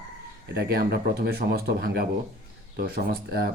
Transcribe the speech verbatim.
এটাকে আমরা প্রথমে সমস্ত ভাঙাবো। তো সমস্ত